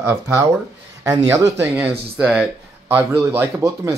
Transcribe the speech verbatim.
of power. And the other thing is, is that I really like about them is